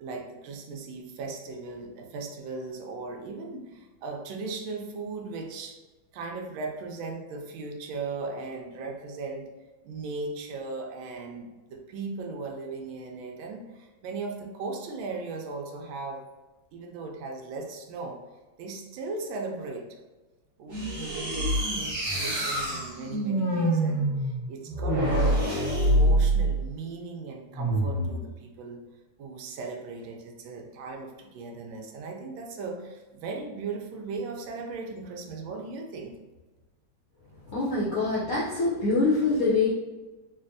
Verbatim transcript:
like the Christmas Eve festival, uh, festivals, or even uh, traditional food, which kind of represent the future and represent nature and the people who are living in it. And many of the coastal areas also have, even though it has less snow, they still celebrate w- the winter season in many, many ways. And it's got a lot of emotional meaning and comfort to the people who celebrate it. It's a time of togetherness. And I think that's a very beautiful way of celebrating Christmas. What do you think? Oh my god, that's so beautiful, the way